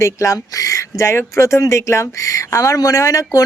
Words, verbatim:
দেখলাম। যাই হোক প্রথম দেখলাম, আমার মনে হয় না কোন